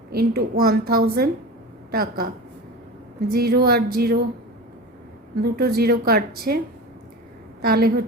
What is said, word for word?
Into one thousand টাকা। Zero আর zero দুটো zero কাটছে, তাহলে হচ্ছে